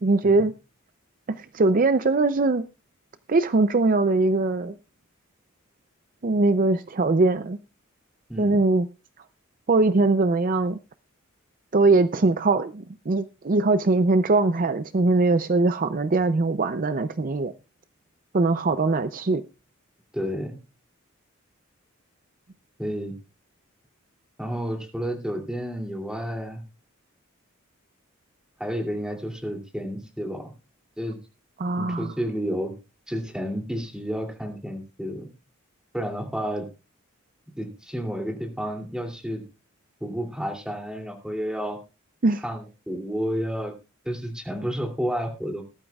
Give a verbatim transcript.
你觉得酒店真的是非常重要的一个那个条件，就是嗯你后一天怎么样，都也挺靠依依靠前一天状态的。前一天没有休息好，那第二天玩的那肯定也不能好到哪儿去。对，所以然后除了酒店以外，还有一个应该就是天气吧，就你出啊。去旅游之前必须要看天气的，不然的话，就去某一个地方要去徒步爬山，然后又要看湖，又要就是全部是户外活动，